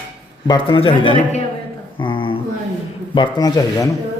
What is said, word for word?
ਵਰਤਣਾ ਚਾਹੀਦਾ ਇਹਨੂੰ। ਹਾਂ ਵਰਤਣਾ ਚਾਹੀਦਾ ਇਹਨੂੰ।